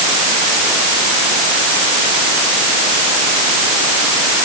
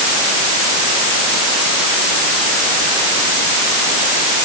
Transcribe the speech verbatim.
(no speech)